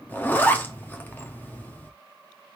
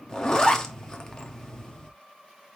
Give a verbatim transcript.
(no speech)